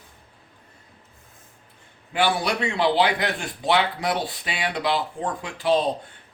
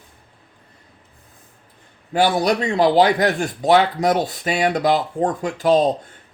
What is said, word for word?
Now in the living room, my wife has this black metal stand about four foot tall.